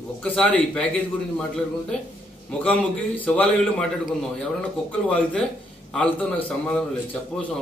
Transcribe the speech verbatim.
ఒక్కసారి ఈ ప్యాకేజ్ గురించి మాట్లాడుకుంటే ముఖాముఖి శివాలయంలో మాట్లాడుకుందాం. ఎవరైనా కుక్కలు వాగితే వాళ్ళతో నాకు సంబంధం లేదు, చెప్పవలసిన